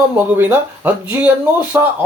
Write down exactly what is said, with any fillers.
ಮಗುವಿನ ಅರ್ಜಿಯನ್ನು ಸಹ